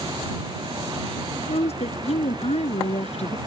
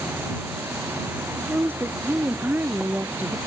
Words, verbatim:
Don't you and I were yesterday.